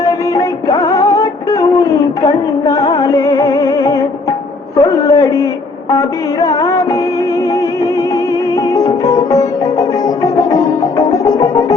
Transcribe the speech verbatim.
காட்டு உன் கண்ணாலே சொல்லடி அபிராமி.